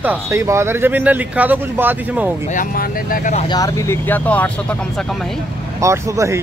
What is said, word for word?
सही बात है, जब इन्हें लिखा तो कुछ बात इसमें होगी। भाई हम मान लेते हैं अगर हजार भी लिख दिया तो आठ सौ तो कम से कम है ही, आठ सौ तो है ही।